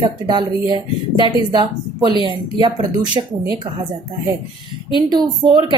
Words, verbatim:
Effect डाल रही है, दैट इज़ द पोल्यूएंट या प्रदूषक उन्हें कहा जाता है। Into four